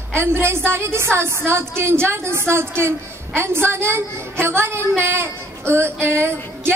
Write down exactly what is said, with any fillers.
ام برزداری دی سلسلات کن جردن سلات کن ام زنن هوارن me